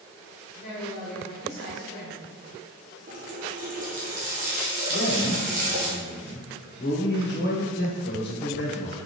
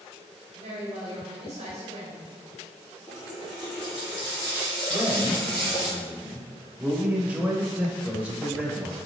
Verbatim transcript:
Very loving and precise question. When, will we enjoy the tempo's of the red one?